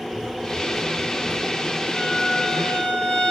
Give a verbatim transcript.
(no speech)